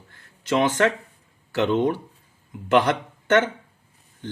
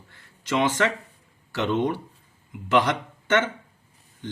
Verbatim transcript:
चौंसठ करोड़ बहत्तर